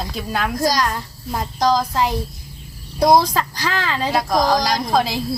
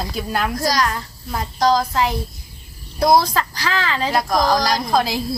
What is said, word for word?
เก็บน้ำเพื่อมาต่อใส่ตู้ซักผ้านะแล้วก็เอาน้ำเข้าใน